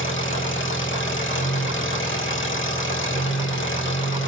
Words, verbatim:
(no speech)